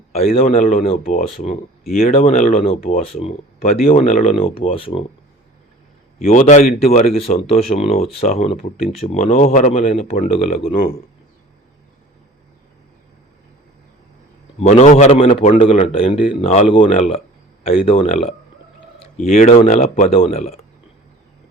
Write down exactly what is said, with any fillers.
ఐదవ నెలలోనే ఉపవాసము, ఏడవ నెలలోనే ఉపవాసము, పదివ నెలలోనే ఉపవాసము, యోధా ఇంటి వారికి సంతోషమును ఉత్సాహమును పుట్టించు మనోహరములైన పండుగలగును. మనోహరమైన పండుగలు అంట ఏంటి? నాలుగవ నెల, ఐదవ నెల, ఏడవ నెల, పదవ నెల.